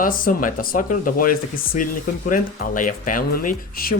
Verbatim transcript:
Мета Сокер доволі таки сильний конкурент, але я впевнений, що